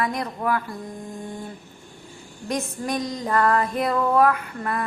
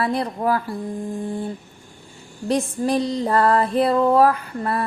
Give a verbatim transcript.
الرحيم بسم الله الرحمن